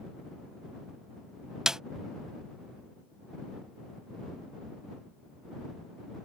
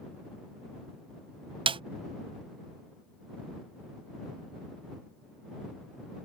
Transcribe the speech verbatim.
(no speech)